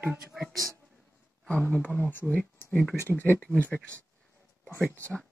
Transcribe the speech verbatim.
Teams effects. I'm going to balance away. Interesting set teams effects. Perfect, sir.